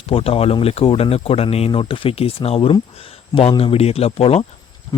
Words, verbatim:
போட்டால் உங்களுக்கு உடனுக்குடனே நோட்டிஃபிகேஷனாக வரும். வாங்க வீடியோக்குள்ள போகலாம்.